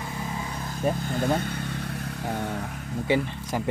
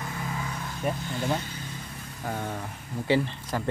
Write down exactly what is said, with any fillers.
Ya teman-teman, uh, mungkin sampai